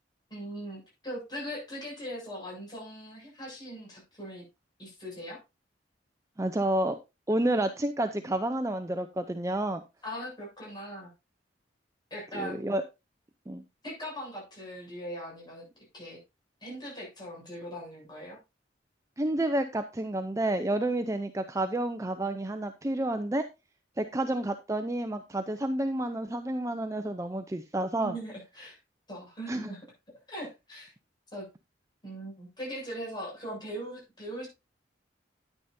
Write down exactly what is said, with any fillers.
음. 그 뜨개 뜨개질에서 완성하신 작품이 있으세요? 아, 저 오늘 아침까지 가방 하나 만들었거든요. 아, 그렇구나. 그, 약간 여, 음. 책가방 같은 류예요? 아니면 이렇게 핸드백처럼 들고 다니는 거예요? 핸드백 같은 건데, 여름이 되니까 가벼운 가방이 하나 필요한데, 백화점 갔더니 막 다들 삼백만 원, 사백만 원에서 너무 비싸서, 저, 저, 음, 뜨개질해서 그럼 배우 배우신